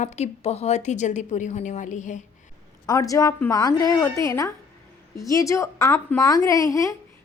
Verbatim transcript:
आपकी बहुत ही जल्दी पूरी होने वाली है। और जो आप मांग रहे होते हैं ना, ये जो आप मांग रहे हैं